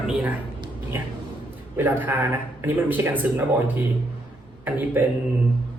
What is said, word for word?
นี่นะเนี่ยเวลาทานะอันนี้มันไม่ใช่การซึมนะบอกอีกทีอันนี้เป็น